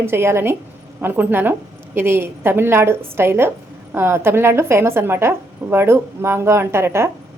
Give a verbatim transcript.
చేయాలని అనుకుంటున్నాను. ఇది తమిళనాడు స్టైల్, తమిళనాడులో ఫేమస్ అనమాట. వడు మాంగా అంటారట.